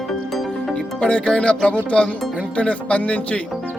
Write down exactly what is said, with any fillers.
ఇప్పటికైనా ప్రభుత్వం వెంటనే స్పందించి